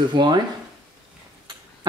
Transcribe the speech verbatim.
with wine.